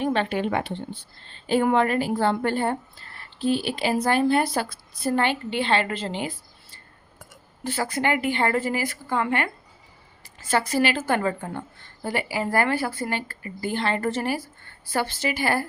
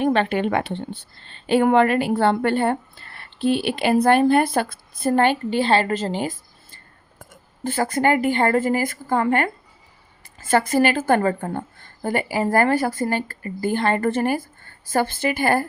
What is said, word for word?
Bacterial pathogens. एक important example है कि एक एंजाइम है सक्सिनाइक डिहाइड्रोजनेस। तो सक्सिनाइक डिहाइड्रोजनेस का काम है सक्सिनेट को कन्वर्ट करना। तो एंजाइम है सक्सिनाइक डिहाइड्रोजनेस, सबस्ट्रेट है